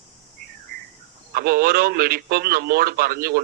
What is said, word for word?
അപ്പൊ ഓരോ മിടിപ്പും നമ്മോട് പറഞ്ഞു